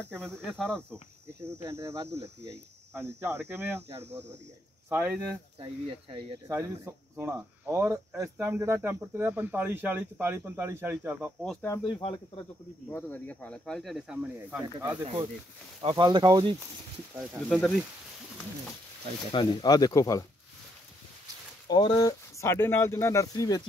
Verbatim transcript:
ਕਿਵੇਂ ਇਹ ਸਾਰਾ ਦੱਸੋ। ਇਹ ਸ਼ੁਰੂ ਤੋਂ ਐਂਡ ਵਾਧੂ ਲੱਤੀ ਆ ਜੀ। ਹਾਂਜੀ ਝਾੜ ਕਿਵੇਂ ਆ? ਝਾੜ ਬਹੁਤ ਵਧੀਆ ਜੀ। ਸਾਈਜ਼ ਸਾਈਜ਼ ਵੀ ਅੱਛਾ ਹੈ, ਸਾਈਜ਼ ਵੀ ਸੋਹਣਾ। ਔਰ ਇਸ ਟਾਈਮ ਜਿਹੜਾ ਟੈਂਪਰੇਚਰ ਹੈ ਪੰਤਾਲੀ ਛਿਆਲੀ ਚੁਤਾਲੀ ਪੰਤਾਲੀ ਛਿਆਲੀ ਚੱਲਦਾ, ਉਸ ਟਾਈਮ ਤੇ ਵੀ ਫਲ ਕਿਸ ਤਰ੍ਹਾਂ ਚੁੱਕਦੀ ਪਈ? ਬਹੁਤ ਵਧੀਆ ਫਲ ਹੈ। ਫਲ ਤੁਹਾਡੇ ਸਾਹਮਣੇ ਆ ਜੀ। ਆਹ ਦੇਖੋ, ਆਹ ਫਲ ਦਿਖਾਓ ਜੀ ਜਤਿੰਦਰ ਜੀ। ਹਾਂਜੀ ਆਹ ਦੇਖੋ ਫਲ। ਔਰ ਸਾਡੇ ਨਾਲ ਜਿਹਨਾਂ ਨਰਸਰੀ ਵੇਚੀ